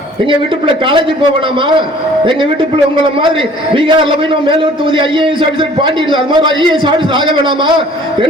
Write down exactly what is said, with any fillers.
எங்க வீட்டுக்குள்ள காலேஜ் போகணுமா? எங்க வீட்டுக்குள்ள உங்களை மாதிரி பீகார்ல போய் நம்ம மேலூர் தொகுதி ஐஏஎஸ் ஆபீசர் பாண்டியன் அது மாதிரி ஐஏஎஸ் ஆபீசர் ஆக வேணாமா?